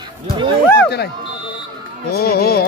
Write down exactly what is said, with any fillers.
Yo, oh,